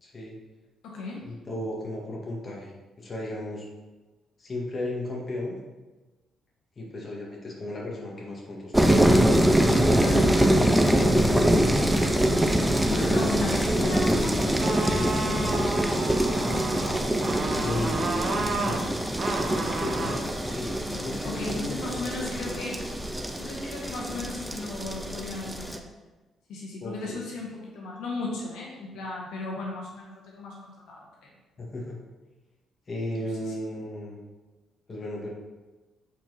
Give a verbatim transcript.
Ok. y todo como por puntaje. O sea, digamos, siempre hay un campeón y pues obviamente es como la persona que más puntos tiene. Y sí, Ok, entonces más o menos creo que, creo que creo que más o menos sí que lo podríamos hacer. Sí, sí, sí, porque de eso ok. sé un poquito más. No mucho, ¿eh? En plan, pero bueno, más o menos lo tengo más controlado, creo. Pero sí, sí. Em, pues bueno,